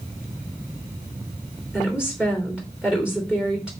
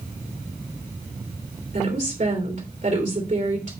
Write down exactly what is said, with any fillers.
that it was found, that it was the buried